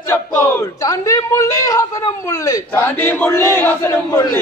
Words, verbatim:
Chandy മുള്ളി ഹസനും മുള്ളി Chandy മുള്ളി ഹസനും മുള്ളി